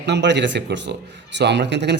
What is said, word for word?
নাম্বারে যেটা সেভ করছো। সো আমরা কিন্তু এখানে